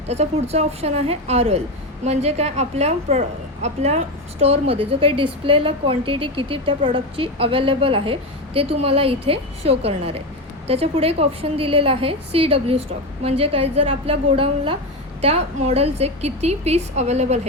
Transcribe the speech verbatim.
त्याचा पुढचा ऑप्शन आहे आर एल, म्हणजे काय, आपल्या प्रो आपल्या स्टोअरमध्ये जो काही डिस्प्लेला क्वांटिटी किती त्या प्रॉडक्टची अवेलेबल आहे ते तुम्हाला इथे शो करणार आहे. त्याच्या पुढे एक ऑप्शन दिलेला आहे सी डब्ल्यू स्टॉक, म्हणजे काय, जर आपल्या गोडाऊनला त्या मॉडेलचे किती पीस अवेलेबल आहे